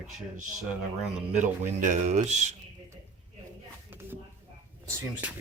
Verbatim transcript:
which is uh, around the middle windows. Seems to be